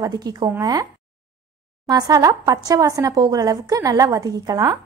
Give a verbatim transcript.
வதக்கிக்கோங்க. மசாலா பச்சை வாசனை போகிற அளவுக்கு நல்லா வதக்கிக்கலாம்.